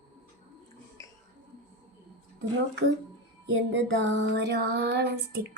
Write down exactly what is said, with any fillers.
ഇത് നോക്ക് എന്ത് ധാരാളം സ്റ്റിക്കർ.